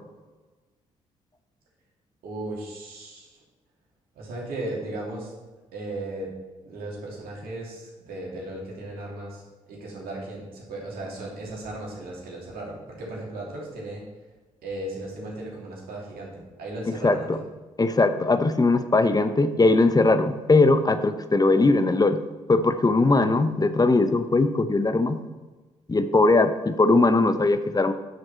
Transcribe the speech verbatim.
Ush. O sea que, digamos, eh, los personajes de, de LoL que tienen armas y que son Darkin, se puede, o sea, son esas armas en las que lo encerraron. Porque, por ejemplo, Atrox tiene, eh, si no estoy mal, tiene como una espada gigante. Ahí lo encerraron. Exacto, exacto. Atrox tiene una espada gigante y ahí lo encerraron. Pero Atrox te lo ve libre en el LoL. Fue porque un humano de travieso fue y cogió el arma y el pobre, el pobre humano no sabía que esa arma